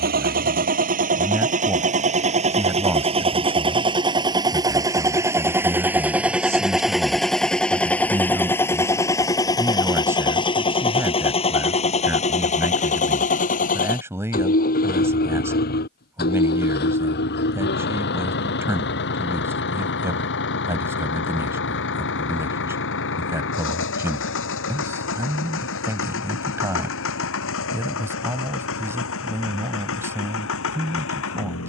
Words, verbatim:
Net one. He had lost it before. Theodore says she had that class, apparently of nitrogen, but actually of prussic acid. For many years, and that she was determined to use it if ever I discovered the nature of the relationship with that fellow Jimmy. Yes, I remember thinking at the time that it was almost as if Leonora was saying, "Who you performed